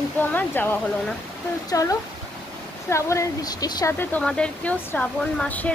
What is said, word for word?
কিন্তু আমার যাওয়া হলো না। তো চলো শ্রাবণের বৃষ্টির সাথে তোমাদেরকেও শ্রাবণ মাসের